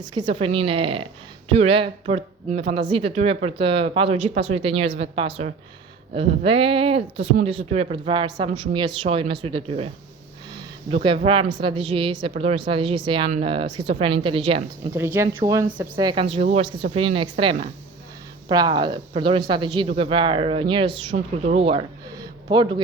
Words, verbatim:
skizofreninë e tyre për me fantazitë e tyre për të patur gjithë pasuritë e njerëzve të pasur dhe të smundjes së tyre për të vrarë sa më shumë njerëz shohin me sytë e tyre. Duke vrarë me strategji, se përdorin strategji se janë skizofrenë inteligjent. Inteligjent quhen sepse kanë zhvilluar skizofreninë ekstreme. Pra, përdorin strategji duke vrarë njerëz shumë të kulturuar, por duke